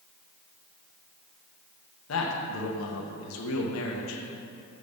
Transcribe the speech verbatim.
That, little love, is real marriage.